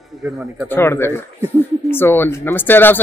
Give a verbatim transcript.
छोड़ दे। सो नमस्ते आदाब।